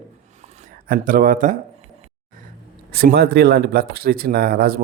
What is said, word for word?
and తర్వాత సింహాద్రి లాంటి block buster ఇచ్చిన రాజమౌళి